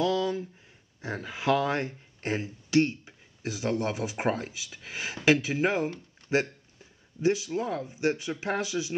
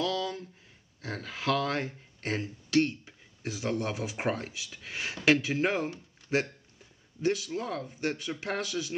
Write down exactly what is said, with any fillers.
long and high and deep is the love of Christ. And to know that this love that surpasses